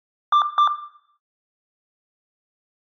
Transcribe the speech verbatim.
(no speech)